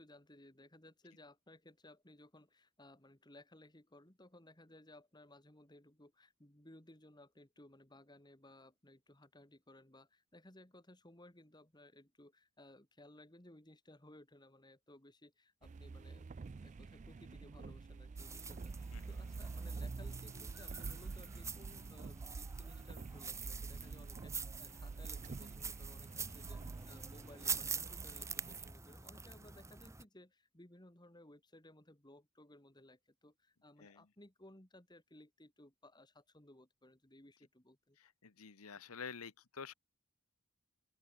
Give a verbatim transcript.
একটু জানতে চাই। দেখা যাচ্ছে জি। যে আপনার ক্ষেত্রে আপনি যখন আ মানে একটু লেখালেখি করেন, তখন দেখা যায় যে আপনার মাঝে মধ্যে এটুকু বিরতির জন্য আপনি একটু মানে বাগানে বা আপনি একটু হাঁটাহাঁটি করেন বা দেখা যায় এক কথায় সময়ের কিন্তু আপনার একটু আ খেয়াল রাখবেন যে ওই জিনিসটা আর হয়ে ওঠে না। মানে এত বেশি আপনি মানে এক কথায় প্রকৃতিকে ভালোবাসেন আরকি এই বিষয়টা। তো আচ্ছা মানে লেখালেখির ক্ষেত্রে আপনি মূলত আরকি কোন আ জি জিনিসটার উপর লেখেন আরকি? দেখা যায় অনেকে আ খাতায় লিখতে পছন্দ করে, অনেকে আছে যে আ মোবাইলে বা কম্পিউটারে লিখতে পছন্দ করে। অনেকে আবার দেখা যায় কি যে বিভিন্ন ধরনের ওয়েবসাইটের মধ্যে ব্লগ-টগের মধ্যে লেখে। তো আ মানে হ্যাঁ। আপনি কোনটাতে আরকি লিখতে একটু পা স্বাচ্ছন্দ্য বোধ করেন? যদি এই বিষয়ে একটু বলতেন। জি, জি। আসলে লিখিত